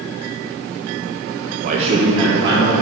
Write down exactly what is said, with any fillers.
Why should we have time off?